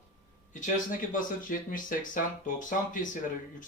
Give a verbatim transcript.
İçerisindeki basınç yetmiş, seksen, doksan P C'lere